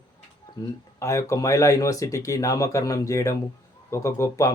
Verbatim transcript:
ఆ యొక్క మహిళా యూనివర్సిటీకి నామకరణం చేయడము ఒక గొప్ప